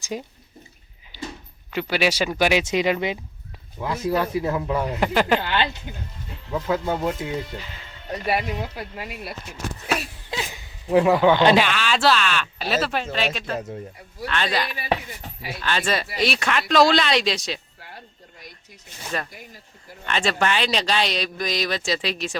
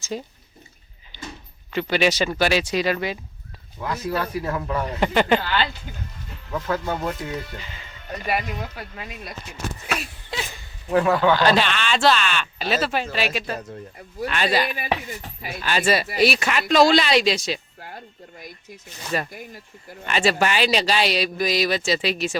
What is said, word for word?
છે, પ્રિપેરેશન કરે છે હિરણબેન. વાસી વાસીને સંભળાવે મફતમાં મોટિવેશન. જાની મફતમાં નહીં લખેલું છે. અને આ જો આ એટલે તો ભાઈ ટ્રાય કરતા આજે આજે ઈ ખાટલો ઉલાડી દેશે. આજે ભાઈ ને ગાય બે વચ્ચે થઈ ગઈ છે